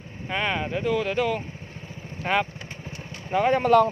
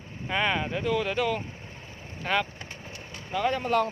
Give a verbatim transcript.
อ่าเดี๋ยวดูเดี๋ยวดูนะครับเราก็จะมาลอง